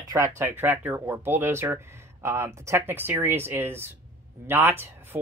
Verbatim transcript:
track type tractor or bulldozer. Um, the Technic series is not